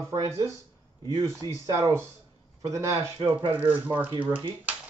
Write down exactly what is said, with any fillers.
Francis, U C Saros for the Nashville Predators marquee rookie.